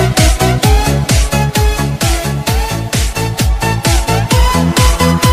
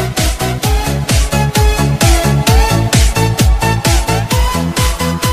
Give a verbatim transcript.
(no speech)